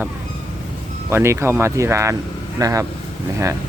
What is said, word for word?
วันนี้เข้ามาที่ร้านนะครับนะฮะ